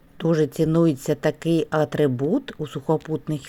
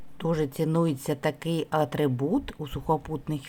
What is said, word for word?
Дуже цінується такий атрибут у сухопутних